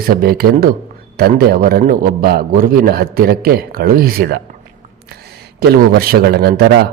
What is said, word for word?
ಸಬೇಕೆಂದು ತಂದೆ ಅವರನ್ನು ಒಬ್ಬ ಗುರುವಿನ ಹತ್ತಿರಕ್ಕೆ ಕಳುಹಿಸಿದ. ಕೆಲವು ವರ್ಷಗಳ ನಂತರ